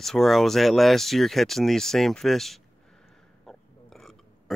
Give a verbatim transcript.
That's where I was at last year catching these same fish.